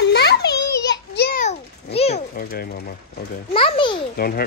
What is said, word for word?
Mommy, you. You. Okay, okay, Mama. Okay. Mommy. Don't hurt.